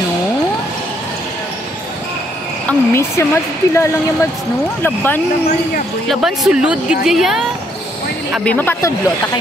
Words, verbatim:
No? Ang miss ya Mads, pila lang ya Mads, no? Laban, laban sulod gid ya. Abi mapatudlo ta kay